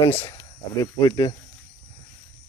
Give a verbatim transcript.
friends அப்படியே போயிட்டு